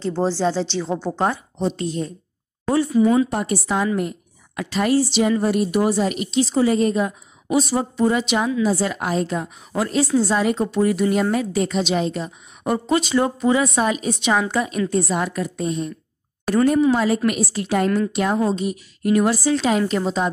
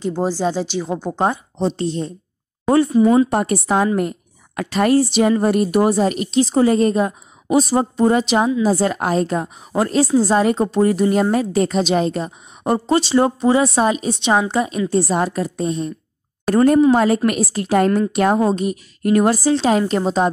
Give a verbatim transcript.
की बहुत ज़्यादा चीखों पुकार होती है। वुल्फ मून पाकिस्तान में अट्ठाईस जनवरी दो हज़ार इक्कीस को लगेगा। उस वक्त पूरा चांद नज़र आएगा और इस नज़ारे को पूरी दुनिया में देखा जाएगा और कुछ लोग पूरा साल इस चांद का इंतज़ार करते हैं। बैरून मुमालिक में इसकी टाइमिंग क्या होगी? यूनिवर्सल टाइम के मुताबिक